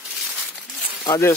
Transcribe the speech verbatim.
Adesso